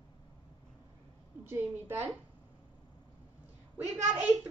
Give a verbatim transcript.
Jamie Benn. We've got a